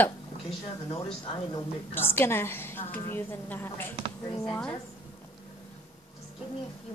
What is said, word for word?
Just gonna give you the natural one. Just give me a few